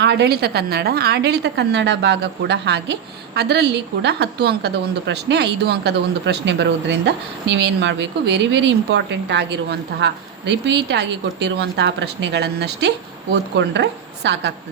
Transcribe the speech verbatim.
ಆಡಳಿತ ಕನ್ನಡ ಆಡಳಿತ ಕನ್ನಡ ಭಾಗ ಕೂಡ ಹಾಗೆ, ಅದರಲ್ಲಿ ಕೂಡ ಹತ್ತು ಅಂಕದ ಒಂದು ಪ್ರಶ್ನೆ, ಐದು ಅಂಕದ ಒಂದು ಪ್ರಶ್ನೆ ಬರುವುದರಿಂದ ನೀವೇನು ಮಾಡಬೇಕು, ವೆರಿ ವೆರಿ ಇಂಪಾರ್ಟೆಂಟ್ ಆಗಿರುವಂತಹ ರಿಪೀಟ್ ಆಗಿ ಕೊಟ್ಟಿರುವಂತಹ ಪ್ರಶ್ನೆಗಳನ್ನಷ್ಟೇ ಓದ್ಕೊಂಡ್ರೆ ಸಾಕಾಗ್ತದೆ.